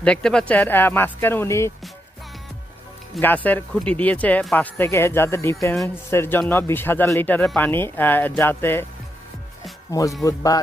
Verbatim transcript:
দেখতে পাচ্ছেন মাঝখানে উনি গাছের খুঁটি দিয়েছে পাশ থেকে, যাতে ডিফেন্সের জন্য বিশ হাজার লিটারের পানি যাতে মজবুত বা